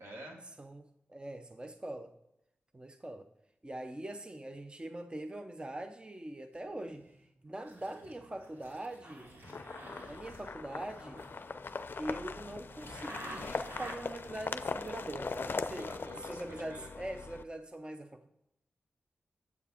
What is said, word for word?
É? São, é, são da escola. São da escola. E aí, assim, a gente manteve uma amizade até hoje. Na, da minha faculdade, na minha faculdade, eu não consegui fazer uma amizade assim duradoura, sabe? Você- Suas amizades, é, suas amizades são mais da faculdade.